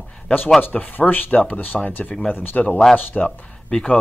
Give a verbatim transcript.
That's why it's the first step of the scientific method instead of the last step, because